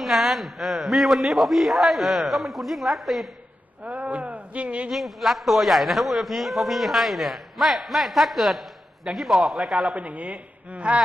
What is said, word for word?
งานมีวันนี้เพราะพี่ให้ก็เป็นคุณยิ่งรักติดยิ่งนี้ยิ่งรักตัวใหญ่นะพี่เพราะพี่ให้เนี่ยไม่ไม่ถ้าเกิดอย่างที่บอกรายการเราเป็นอย่างนี้ถ้า